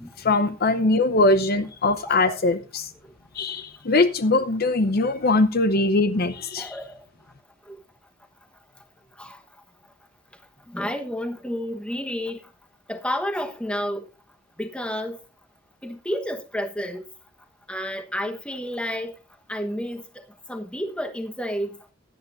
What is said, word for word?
from a new version of ourselves. Which book do you want to reread next? I want to reread The Power of Now because it teaches presence, and I feel like I missed some deeper insights